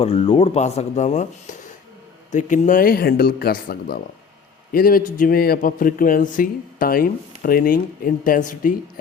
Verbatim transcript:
ਪਰ ਲੋਡ ਪਾ ਸਕਦਾ ਵਾ ਅਤੇ ਕਿੰਨਾ ਇਹ ਹੈਂਡਲ ਕਰ ਸਕਦਾ ਵਾ। ਇਹਦੇ ਵਿੱਚ ਜਿਵੇਂ ਆਪਾਂ ਫ੍ਰੀਕੁਐਂਸੀ, ਟਾਈਮ, ਟ੍ਰੇਨਿੰਗ, ਇੰਟੈਂਸਿਟੀ,